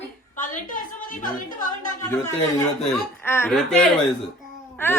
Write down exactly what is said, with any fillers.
ഇരുപത്തേഴ് ഇരുപത്തേഴ് ഇരുപത്തേഴ് വയസ്സ്